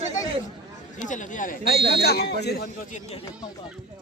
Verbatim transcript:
Ini